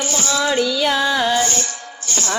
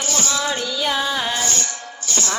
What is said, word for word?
મળ્યા રે